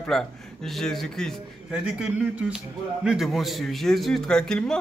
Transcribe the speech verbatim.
Jésus-Christ. C'est-à-dire que nous tous, nous devons suivre Jésus tranquillement.